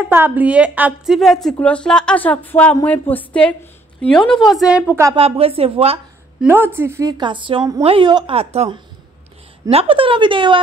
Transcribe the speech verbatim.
Pas oublier activer la petite cloche là à chaque fois moi poster un nouveau lien pour capable recevoir notification moi yo attend. N'a pas de vidéo